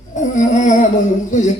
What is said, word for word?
啊，我不行。